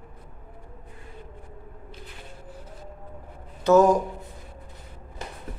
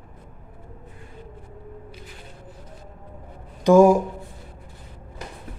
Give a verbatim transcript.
तो